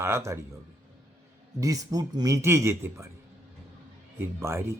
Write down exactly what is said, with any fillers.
তাড়াতাড়ি হবে, ডিসপুট মিটে যেতে পারে। এর বাইরে